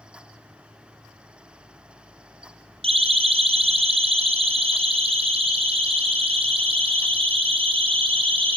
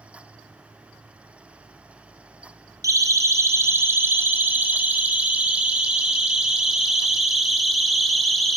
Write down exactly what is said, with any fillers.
(no speech)